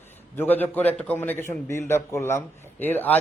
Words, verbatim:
যোগাযোগ করে একটা কমিউনিকেশন বিল্ড আপ করলাম। এর